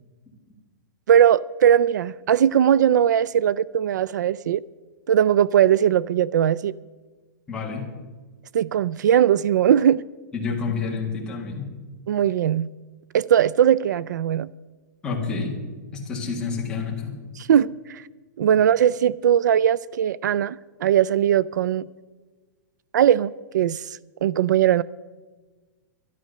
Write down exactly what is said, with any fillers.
Pero, pero mira, así como yo no voy a decir lo que tú me vas a decir, tú tampoco puedes decir lo que yo te voy a decir. Vale. Estoy confiando, Simón. Y yo confiaré en ti también. Muy bien. Esto, esto se queda acá, bueno. Ok. Estos chismes se quedan acá. Bueno, no sé si tú sabías que Ana había salido con Alejo, que es un compañero, ¿no?